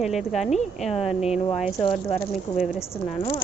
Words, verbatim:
చేయలేదు కానీ నేను వాయిస్ ఓవర్ ద్వారా మీకు వివరిస్తున్నాను.